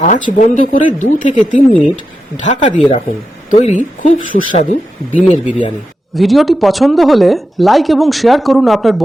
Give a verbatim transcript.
আঁচ বন্ধ করে দু থেকে তিন মিনিট ঢাকা দিয়ে রাখুন। তৈরি খুব সুস্বাদু ডিমের বিরিয়ানি। ভিডিওটি পছন্দ হলে লাইক এবং শেয়ার করুন আপনার